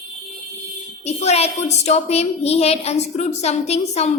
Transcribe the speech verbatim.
Before I could stop him, he had unscrewed something somewhere.